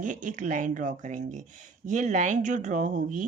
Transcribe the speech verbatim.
एक line draw करेंगे। ये लाइन जो ड्रॉ होगी